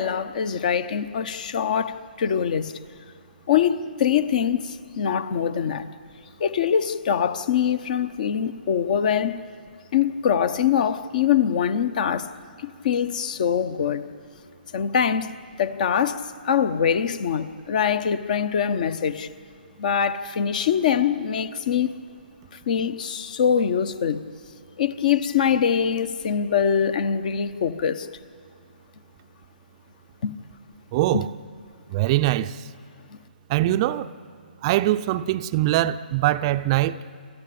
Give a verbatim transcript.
love is writing a short to do list. Only three things, not more than that. It really stops me from feeling overwhelmed and crossing off even one task. It feels so good. Sometimes the tasks are very small, like replying to a message, but finishing them makes me feel so useful. It keeps my day simple and really focused. Oh, very nice. And you know, I do something similar but at night.